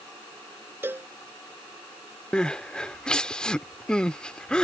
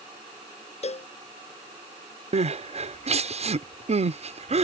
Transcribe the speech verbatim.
(no speech)